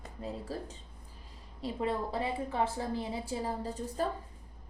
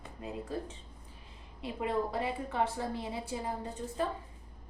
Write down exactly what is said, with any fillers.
Very good. ఇప్పుడు Oracle కార్డ్స్లో మీ energy ఎలా ఉందో చూస్తాం.